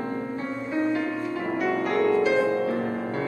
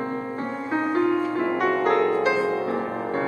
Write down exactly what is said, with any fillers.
(no speech)